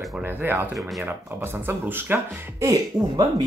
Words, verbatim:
con l'anfiteatro in maniera abbastanza brusca, e un bambino